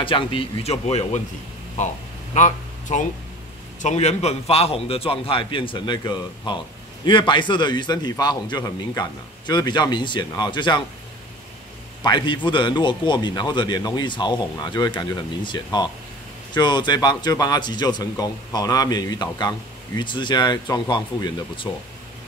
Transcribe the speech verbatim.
降低，鱼就不会有问题。好，那从从原本发红的状态变成那个好，因为白色的鱼身体发红就很敏感了，就是比较明显的哈，就像白皮肤的人如果过敏啊，或者脸容易潮红啊，就会感觉很明显哈。就这帮就帮他急救成功，好，让他免于倒缸，鱼只现在状况复原的不错。